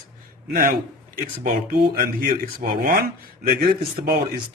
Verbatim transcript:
Now x power two and here x power one. The greatest power is